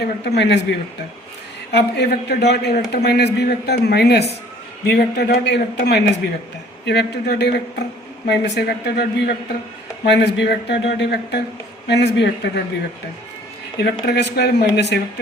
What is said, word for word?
Vector minus B vector. अब ए vector dot A vector minus B vector minus B vector dot A vector minus B vector, A vector dot A vector minus A vector dot B vector minus B vector dot A vector minus B vector dot B vector, A vector का square minus ए vector